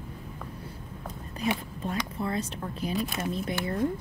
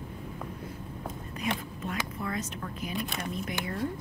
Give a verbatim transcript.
They have Black Forest organic gummy bears.